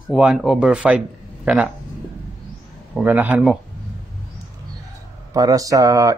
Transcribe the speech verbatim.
one over five kana kung ganahan mo para sa